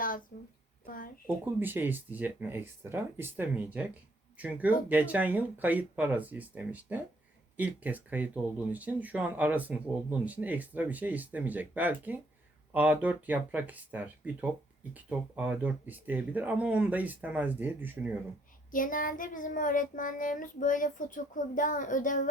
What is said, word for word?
lazım. Var. Okul bir şey isteyecek mi ekstra? İstemeyecek. Çünkü okul. Geçen yıl kayıt parası istemişti. İlk kez kayıt olduğun için, şu an ara sınıf olduğun için ekstra bir şey istemeyecek. Belki A dört yaprak ister. Bir top, iki top A dört isteyebilir ama onu da istemez diye düşünüyorum. Genelde bizim öğretmenlerimiz böyle fotokopiden ödev